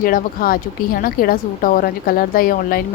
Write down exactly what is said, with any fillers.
ਜਿਹੜਾ ਵਿਖਾ ਚੁੱਕੀ ਹੈ ਨਾ, ਕਿਹੜਾ ਸੂਟ ਆ ਔਰੰਜ ਕਲਰ ਦਾ, ਇਹ ਆਨਲਾਈਨ